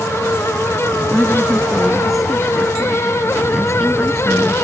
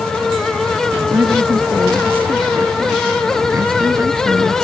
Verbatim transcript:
I don't think there is a script for it. I think I can.